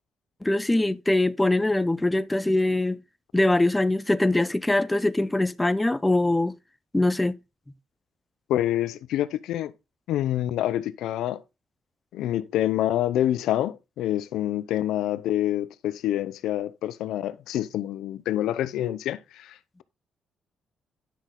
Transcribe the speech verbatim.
ejemplo, si te ponen en algún proyecto así de, de varios años, ¿te tendrías que quedar todo ese tiempo en España o no sé? Pues fíjate que mm, ahorita mi tema de visado es un tema de residencia personal. Sí, como tengo la residencia,